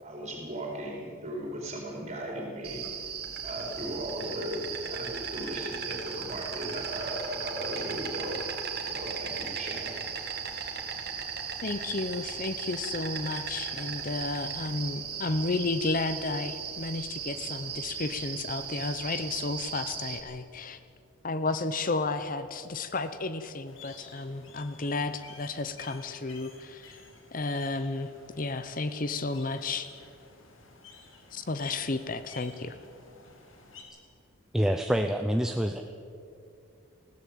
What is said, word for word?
I was walking through with someone guiding me uh, through all of the kind of delicious things of the market. Uh, really well. So thank you, Shannon. Thank you, thank you so much, and uh, I'm, I'm really glad I managed to get some descriptions out there. I was writing so fast, I, I, I wasn't sure I had described anything, but um, I'm glad that has come through. Um, yeah, thank you so much for that feedback, thank you. Yeah, Freda, I mean, this was